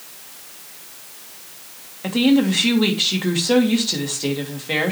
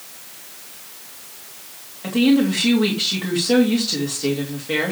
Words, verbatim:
At the end of a few weeks she grew so used to this state of affairs